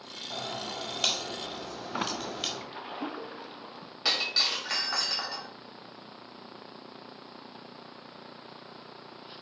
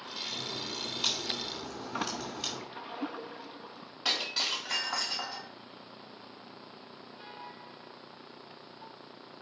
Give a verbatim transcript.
(no speech)